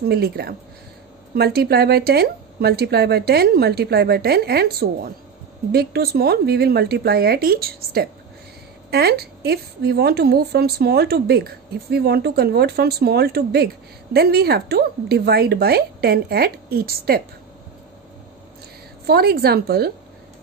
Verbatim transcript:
milligram. Multiply by ten, multiply by ten, multiply by ten, and so on. Big to small, we will multiply at each step. And if we want to move from small to big, if we want to convert from small to big, then we have to divide by ten at each step. For example,